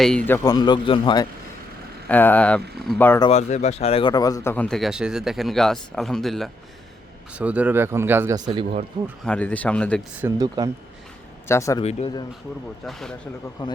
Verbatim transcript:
এই যখন লোকজন হয় বারোটা বাজে বা সাড়ে এগারোটা বাজে তখন থেকে আসে। যে দেখেন গাছ, আলহামদুলিল্লাহ সৌদি আরবে এখন গাছ গাছালি ভরপুর। আর এদের সামনে দেখতেছেন দোকান। চাচার ভিডিও যে আমি করবো, চাচার আসলে কখনো